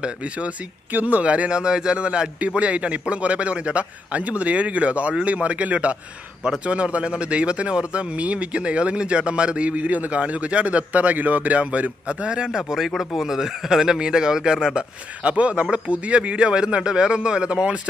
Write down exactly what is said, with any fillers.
വിശ്വസിക്കുന്നു. കാര്യം എന്നാന്ന് വെച്ചാൽ നല്ല അടിപൊളിയായിട്ടാണ്. ഇപ്പോഴും കുറേ പേര് പറയും ചേട്ടാ അഞ്ച് മുതൽ ഏഴ് കിലോ തള്ളി മറിക്കല്ലോ കേട്ടാ. പടച്ചോനെ ഓർത്ത് അല്ലെങ്കിൽ ദൈവത്തിനെ ഓർത്ത് മീൻ വിൽക്കുന്ന ഏതെങ്കിലും ചേട്ടന്മാർ ഈ വീഡിയോ ഒന്ന് കാണിച്ചു നോക്കുക. ചേട്ടാ ഇത് എത്ര കിലോഗ്രാം വരും? അതാരാണ്ടാ പുറകെ കൂടെ പോകുന്നത്? അതിൻ്റെ മീൻ്റെ കാവൽക്കാരനാട്ടാ. അപ്പോൾ നമ്മുടെ പുതിയ വീഡിയോ വരുന്നുണ്ട്. വേറെ ഒന്നും അല്ല, മോൺസ്റ്റർ